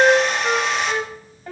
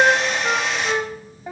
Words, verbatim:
(no speech)